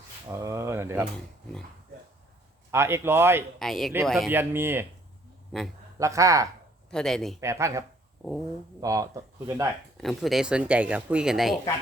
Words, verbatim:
เออนั่นเดี๋ยวครับ อาร์ เอ็กซ์ ร้อย ไอ เอ็กซ์ เลขทะเบียนมีราคาเท่าใดนี่แปดพันครับโอ้ต่อคุยกันได้ผู้ใดสนใจก็คุยกันได้